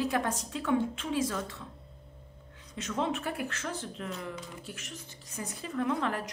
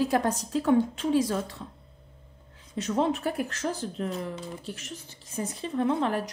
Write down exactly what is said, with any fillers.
des capacités comme tous les autres. Et je vois en tout cas quelque chose, de, quelque chose qui s'inscrit vraiment dans la durée.